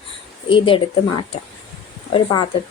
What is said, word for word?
ഇതെടുത്ത് മാറ്റാം. ഒരു പാത്രത്തിൽ